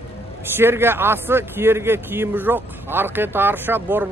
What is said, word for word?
Ішерге асы, киерге киімі жоқ, арқеті арша, бор